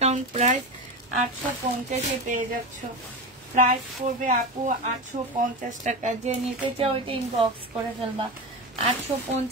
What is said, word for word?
Discount price আটশো পঞ্চাশে পেয়ে যাচ্ছ। প্রাইস পড়বে আপু আটশো পঞ্চাশ টাকা। যে নিতে চাও ওইটা ইনবক্স করে ফেলবা। আটশো পঞ্চাশ